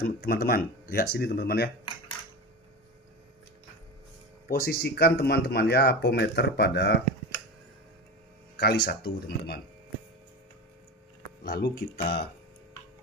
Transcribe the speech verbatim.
teman-teman. Lihat sini teman-teman ya. Posisikan teman-teman ya apometer pada kali satu teman-teman. Lalu kita